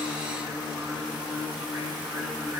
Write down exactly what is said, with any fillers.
(no speech)